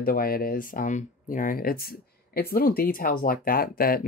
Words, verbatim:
the way it is. Um, you know, it's it's little details like that that